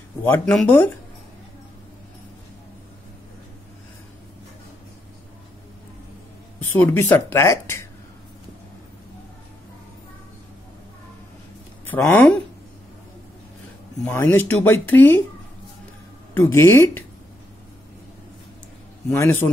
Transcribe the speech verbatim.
What number? Should be subtract from minus two by three to get minus one.